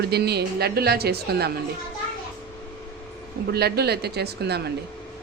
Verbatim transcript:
ఇప్పుడు దీన్ని లడ్డులా చేసుకుందామండి. ఇప్పుడు లడ్డూలు అయితే చేసుకుందామండి.